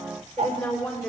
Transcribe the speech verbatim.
It is no wonder